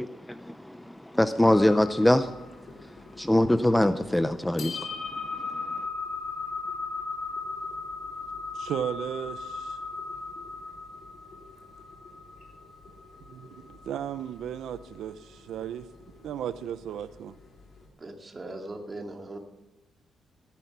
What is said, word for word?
پس مازیار آتیلا شما دو تا بنات فعلا تارگت کن. چالش دم بین آتیلا شریف. دم آتیلا صحبت کن. به سرزا بین من